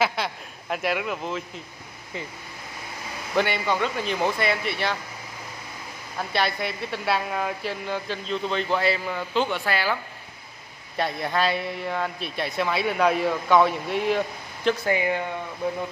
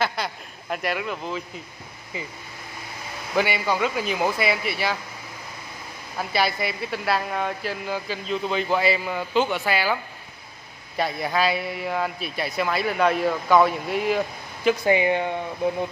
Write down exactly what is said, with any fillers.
Anh trai rất là vui. Bên em còn rất là nhiều mẫu xe anh chị nha. Anh trai xem cái tin đăng trên kênh YouTube của em tuốt ở xa lắm. Chạy hai anh chị chạy xe máy lên đây coi những cái chiếc xe bên ô